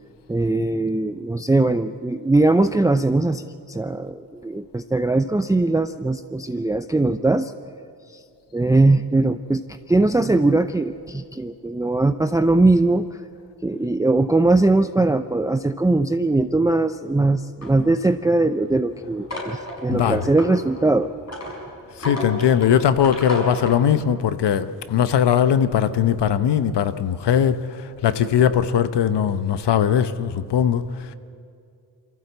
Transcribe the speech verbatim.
Eh, no sé, bueno, di- digamos que lo hacemos así. O sea, eh, pues te agradezco sí las, las posibilidades que nos das, eh, pero pues, ¿qué qué nos asegura que, que- que, pues, no va a pasar lo mismo? Que- y- o cómo hacemos para po- hacer como un seguimiento más, más, más de cerca de lo, de lo que, pues, de lo que va a Vale. ser el resultado? Sí, te entiendo. Yo tampoco quiero que pase lo mismo porque no es agradable ni para ti, ni para mí, ni para tu mujer. La chiquilla, por suerte, no, no sabe de esto, supongo.